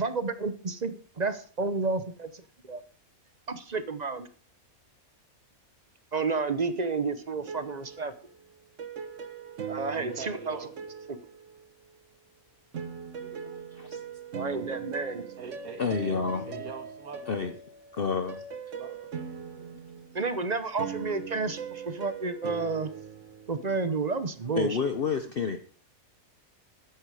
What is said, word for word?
If I go back to the speak, that's the only role for that team, bro. I'm sick about it. Oh no, D K didn't get full fucking respect. Uh, I had two notes. I ain't that bad. Hey, hey y'all. Hey, uh. And they would never offer me a cash for fucking, uh, for FanDuel. That was some bullshit. Hey, where, where's Kenny?